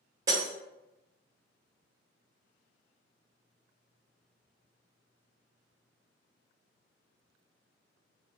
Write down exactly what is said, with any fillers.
(no speech)